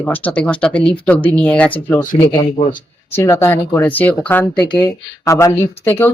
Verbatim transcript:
ঘষ্টাতে ঘষ্টাতে lift অব্দি নিয়ে গেছে, ফ্লোর থেকে শ্লীলতাহানি করেছে। ওখান থেকে আবার লিফট থেকেও